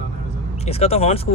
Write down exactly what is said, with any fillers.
इसका तो हॉर्न